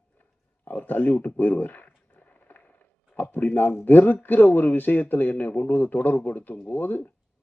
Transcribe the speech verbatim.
அவர் தள்ளி விட்டு போயிடுவார். அப்படி நான் வெறுக்கிற ஒரு விஷயத்துல என்னை கொண்டு வந்து தொடர்புபடுத்தும் போது